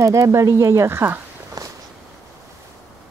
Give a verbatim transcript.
ได้เบอร์รี่เยอะๆค่ะ